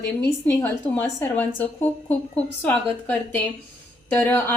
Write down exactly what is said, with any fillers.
मी स्नेहल तुम्हा सर्वांचं खूप खूप खूप स्वागत करते। तर